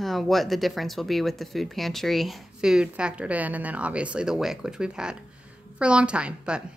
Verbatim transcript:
uh, what the difference will be with the food pantry food factored in, and then obviously the W I C, which we've had for a long time. But